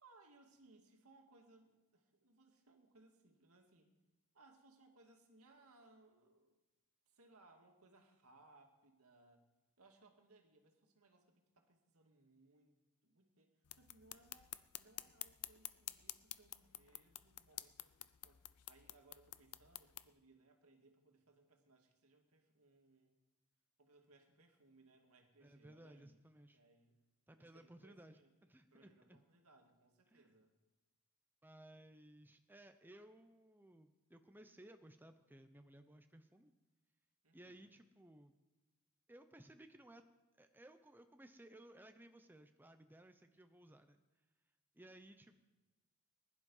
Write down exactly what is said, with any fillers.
Ah, eu assim, se for uma coisa, não vou dizer uma coisa simples, né? Assim, ah, se fosse uma coisa assim, ah, sei lá, uma coisa rápida, eu acho que eu aprenderia. Mas se fosse um negócio que eu tenho que estar pesquisando muito, muito tempo, assim, não é uma, não é uma coisa que eu vejo. Aí agora eu tô pensando que eu poderia, né, aprender pra poder fazer um personagem que seja um perfume, uma pessoa que mexe com perfume, né? Não é R P G. É verdade, né? Exatamente. É, tá perdendo a oportunidade. Perdendo a oportunidade, com certeza. Mas, é, eu, eu comecei a gostar, porque minha mulher gosta de perfume. Uhum. E aí, tipo, eu percebi que não é. Eu, eu comecei, eu, era que nem você, era, tipo, ah, me deram esse aqui, eu vou usar, né? E aí, tipo,